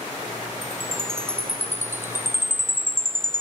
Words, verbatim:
(no speech)